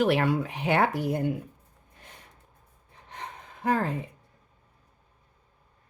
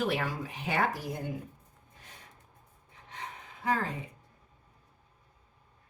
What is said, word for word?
really, I'm happy and all right.